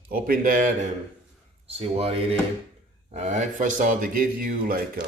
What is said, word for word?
open that and see what in it. All right, first off, they give you like a